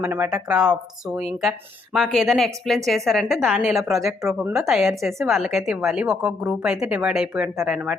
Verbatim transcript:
అనమాట క్రాఫ్ట్స్. ఇంకా మాకు ఏదైనా ఎక్స్ప్లెయిన్ చేశారంటే దాన్ని ఇలా ప్రాజెక్ట్ రూపంలో తయారు చేసి వాళ్ళకైతే ఇవ్వాలి. ఒక్కొక్క గ్రూప్ అయితే డివైడ్ అయిపోయి ఉంటారు అనమాట.